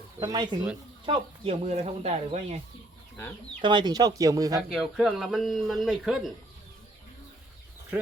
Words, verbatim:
ทำไมถึงชอบเกี่ยวมือเลยครับคุณตาหรือว่าไงทำไมถึงชอบเกี่ยวมือครับเกี่ยวเครื่องแล้วมันมันไม่ขึ้น